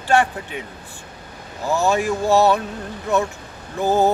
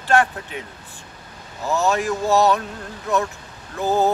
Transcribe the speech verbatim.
daffodils. Are you wandered, Lord?